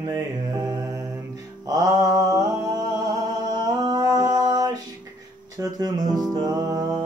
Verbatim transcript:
Bilmeyen aşk çatımızda.